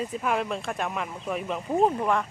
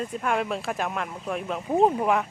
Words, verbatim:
สิพาไปเบิ่งข้าวจังมันมาตัวอยู่เบื้องพูนเพราะว่า